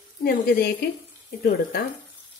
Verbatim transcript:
ഇനി നമുക്ക് ഇതിലേക്ക് ഇട്ട് കൊടുക്കാം.